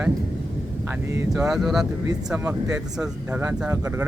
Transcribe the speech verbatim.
आणि जोराजोरात वीज चमकते, तसंच ढगांचा गडगड